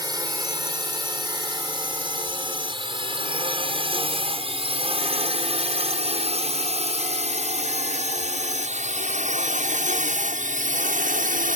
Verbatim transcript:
(no speech)